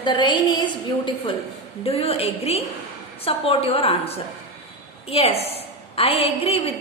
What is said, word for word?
The rain is beautiful. Do you agree? Support your answer. Yes, I agree with